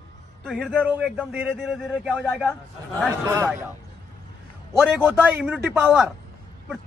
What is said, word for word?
तो हृदय रोग एकदम धीरे धीरे धीरे क्या हो जाएगा, नष्ट हो जाएगा। और एक होता है इम्यूनिटी पावर,